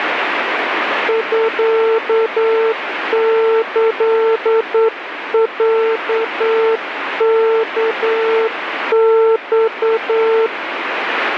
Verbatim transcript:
(no speech)